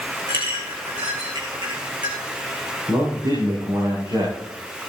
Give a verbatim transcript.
Lord did look more like that.